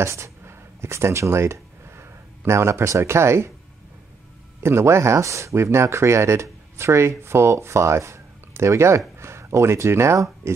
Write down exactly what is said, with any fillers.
extension lead. Now when I press OK, in the warehouse we've now created three, four, five. There we go. All we need to do now is